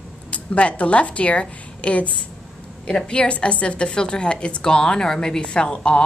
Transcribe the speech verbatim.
But the left ear, it's it appears as if the filter head is gone or maybe fell off.